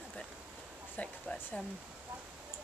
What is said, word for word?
a bit thick, but um,